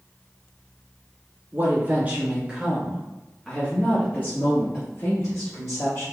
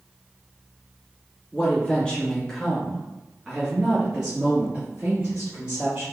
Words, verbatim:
What adventure may come, I have not at this moment the faintest conception.